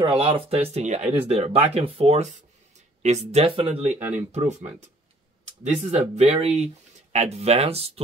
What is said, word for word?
After a lot of testing, yeah, it is there. Back and forth is definitely an improvement. This is a very advanced tool.